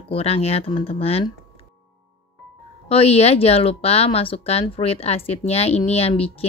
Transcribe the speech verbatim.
kurang ya teman-teman. Oh iya, jangan lupa masukkan fruit acidnya, ini yang bikin